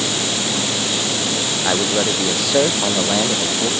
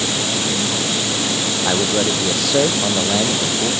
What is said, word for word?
I would rather be a serf on the land of a fool